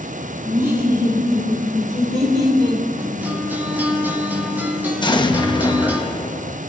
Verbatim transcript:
(no speech)